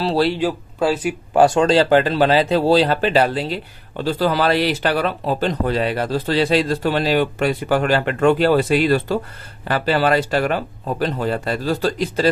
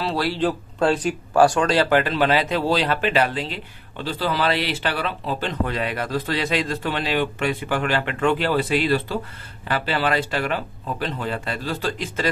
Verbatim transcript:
हम वही जो प्राइवेसी पासवर्ड या पैटर्न बनाए थे वो यहाँ पे डाल देंगे और दोस्तों हमारा ये इंस्टाग्राम ओपन हो जाएगा। दोस्तों जैसे ही दोस्तों मैंने प्राइवेसी पासवर्ड यहाँ पे ड्रॉ किया वैसे ही दोस्तों यहाँ पे हमारा इंस्टाग्राम ओपन हो जाता है। तो दोस्तों इस तरह